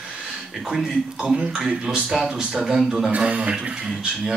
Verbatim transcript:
E quindi comunque lo Stato sta dando una mano a tutti i cineasti